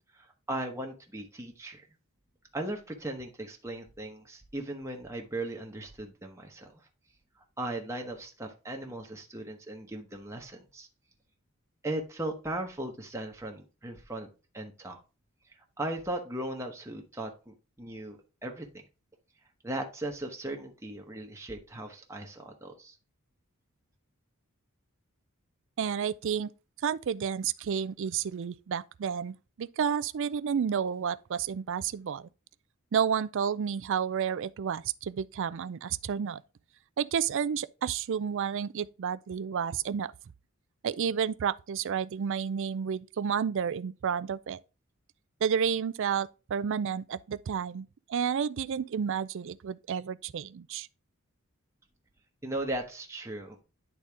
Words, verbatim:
I wanted to be a teacher. I love pretending to explain things even when I barely understood them myself. I'd line up stuffed animals as students and give them lessons. It felt powerful to stand front, in front and talk. I thought grown-ups who taught kn- knew everything. That sense of certainty really shaped how I saw adults. And I think confidence came easily back then because we didn't know what was impossible. No one told me how rare it was to become an astronaut. I just un- assumed wearing it badly was enough. I even practiced writing my name with commander in front of it. The dream felt permanent at the time, and I didn't imagine it would ever change. You know, that's true.